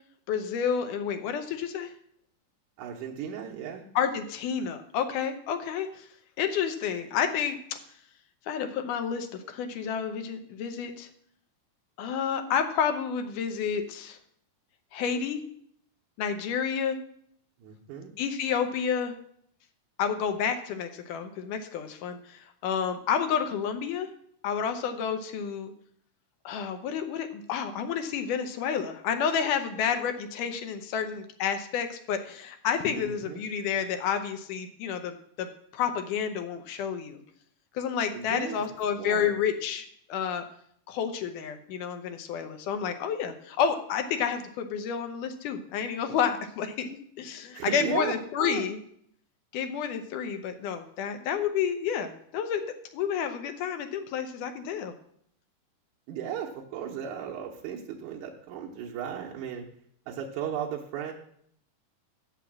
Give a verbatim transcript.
Brazil, and wait, what else did you say? Argentina, yeah. Argentina. Okay, okay. Interesting. I think if I had to put my list of countries I would visit, visit uh, I probably would visit Haiti, Nigeria, Hmm. Ethiopia. I would go back to Mexico because Mexico is fun. Um, I would go to Colombia. I would also go to uh, what it, what it, oh, I want to see Venezuela. I know they have a bad reputation in certain aspects, but I think that there's a Hmm. beauty there that obviously, you know, the the propaganda won't show you. Because I'm like, that is also Yes, a very yeah. rich uh culture there, you know, in Venezuela. So I'm like, oh yeah. Oh, I think I have to put Brazil on the list too. I ain't even gonna lie. Like, I gave more Yeah, than of course. three, gave more than three, but no, that that would be yeah. Those are we would have a good time at them places. I can tell. Yeah, of course, there are a lot of things to do in that countries, right? I mean, as I told other friend,